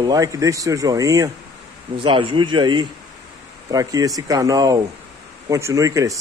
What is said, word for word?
Like, deixe seu joinha, nos ajude aí para que esse canal continue crescendo.